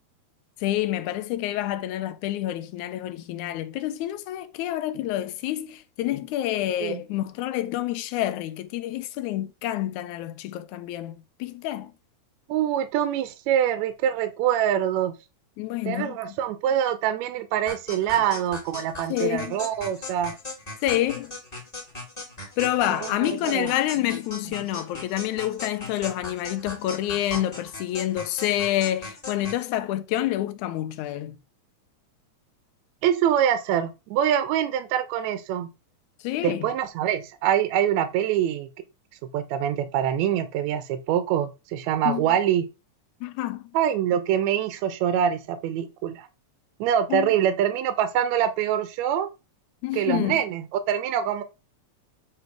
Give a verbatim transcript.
Sí, me parece que ahí vas a tener las pelis originales originales, pero si no sabes qué, ahora que lo decís, tenés que Sí. mostrarle Tom y Jerry, que tiene, eso le encantan a los chicos también, ¿viste? Uy, Tommy Jerry, qué recuerdos. Tenés Bueno, razón, puedo también ir para ese lado, como la Pantera sí, Rosa. sí, probá. A mí con el Buenísimo. Valen me funcionó, porque también le gusta esto de los animalitos corriendo, persiguiéndose, bueno, y toda esa cuestión le gusta mucho a él. Eso voy a hacer. Voy a, voy a intentar con eso. Después Sí, no sabés. Hay, hay una peli que supuestamente es para niños que vi hace poco. Se llama mm, Wall-E. ajá, Ay, lo que me hizo llorar esa película. No, mm, terrible. Termino pasándola peor yo que los ujú. nenes. O termino como